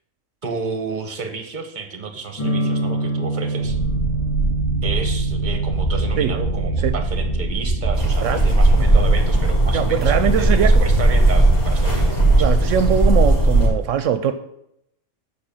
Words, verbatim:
Tus servicios, entiendo que son servicios, ¿no? Lo que tú ofreces es, eh, como tú has Sí, denominado, como sí. para hacer entrevistas, o sea, Real- más, de- más comentado eventos, pero más o Claro, menos realmente eso sería, es por estar orientado para esto. claro, esto sería un poco como, como falso autor.